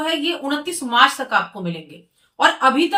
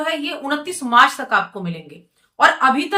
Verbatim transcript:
है ये उनतीस मार्च तक आपको मिलेंगे। और अभी तक